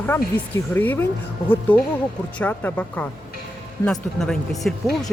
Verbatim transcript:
двісті гривень готового курча табака. У нас тут новеньке сільпо вже